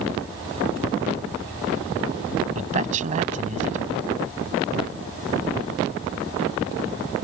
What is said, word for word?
A Bachelette, is it?